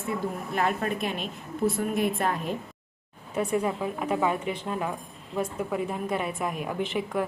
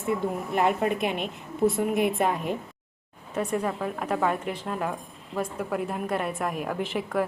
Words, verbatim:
धुवून लाल फडक्याने पुसून घ्यायचा आहे। तसेच आपण आता बाळकृष्णाला वस्त्र परिधान करायचं आहे, अभिषेक कर